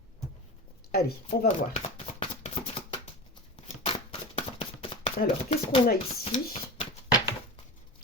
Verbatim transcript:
Allez, on va voir. Alors, qu'est-ce qu'on a ici?